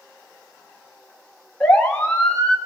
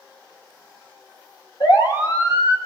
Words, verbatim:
(no speech)